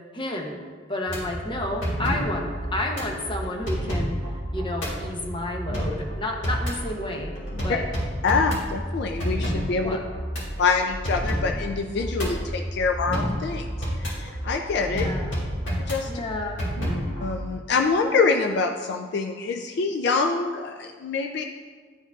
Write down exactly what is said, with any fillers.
him, but I'm like, no, I want I want someone who can, you know, ease my load. Not not in the same way, but ah, definitely. We should be able to rely on each other, but individually take care of our own things. I get it. Just uh, um, I'm wondering about something. Is he young? Maybe